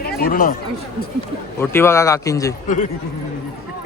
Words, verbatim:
पूर्ण ओटी बघा काकींची.